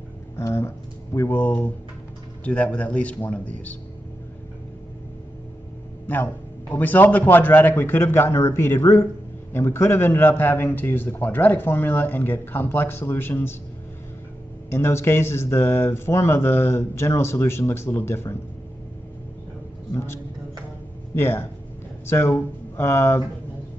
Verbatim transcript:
um, we will do that with at least one of these. Now, when we solved the quadratic, we could have gotten a repeated root, and we could have ended up having to use the quadratic formula and get complex solutions. In those cases, the form of the general solution looks a little different. So, yeah. So uh,